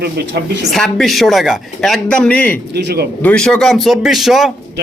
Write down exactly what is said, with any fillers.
ছাব্বিশশো টাকা একদম নি দুইশো কম চব্বিশশো